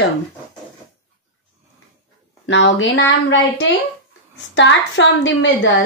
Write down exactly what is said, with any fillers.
Now again I am writing, start from the middle